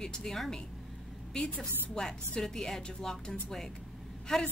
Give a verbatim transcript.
to the army. Beads of sweat stood at the edge of Lockton's wig. How does